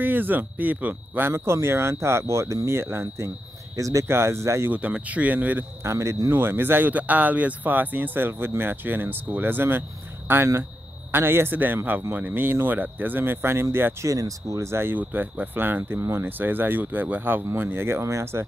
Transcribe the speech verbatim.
reason, people, why I come here and talk about the Maitland thing is because it's a youth I'm trained with and I didn't know him. It's a youth always fast himself with me at training school, you see me? And and I yesterday him have money. Me know that. You see me? From him there at training school is a youth where flaunt him money. So it's a youth where have money. You get what I say?